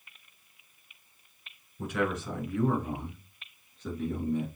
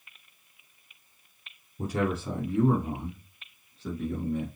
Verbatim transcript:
whichever side you are on, said the young man.